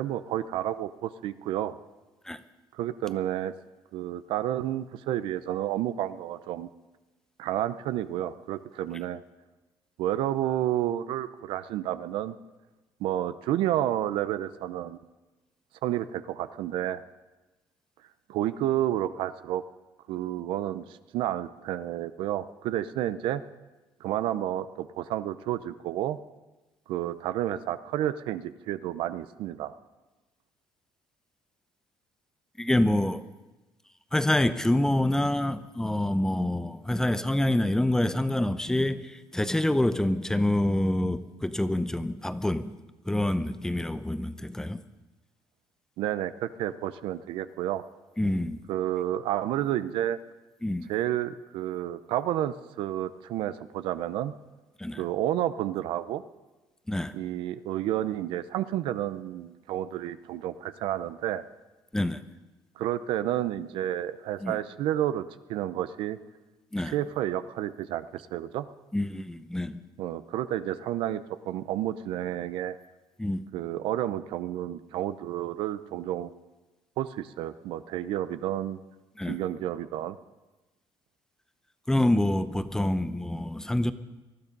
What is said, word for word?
뭐 거의 다라고 볼 수 있고요. 네. 그렇기 때문에 그 다른 부서에 비해서는 업무 강도가 좀 강한 편이고요. 그렇기 때문에 웨어러블을 고려하신다면은 뭐 주니어 레벨에서는 성립이 될 것 같은데 도이급으로 갈수록 그거는 쉽지는 않을 테고요. 그 대신에 이제 그만한 뭐 또 보상도 주어질 거고 그 다른 회사 커리어 체인지 기회도 많이 있습니다. 이게 뭐 회사의 규모나 어 뭐 회사의 성향이나 이런 거에 상관없이 대체적으로 좀 재무 그쪽은 좀 바쁜 그런 느낌이라고 보면 될까요? 네네, 그렇게 보시면 되겠고요. 음. 그 아무래도 이제 음. 제일 그 가버넌스 측면에서 보자면은 네네. 그 오너분들하고 네. 이 의견이 이제 상충되는 경우들이 종종 발생하는데 네네. 그럴 때는 이제 회사의 음. 신뢰도를 지키는 것이 네. 씨에프오의 역할이 되지 않겠어요, 그죠? 음, 네. 어, 그럴 때 이제 상당히 조금 업무 진행에 음. 그 어려움을 겪는 경우들을 종종 볼 수 있어요. 뭐 대기업이든 네. 중견기업이든. 그러면 뭐 보통 뭐 상점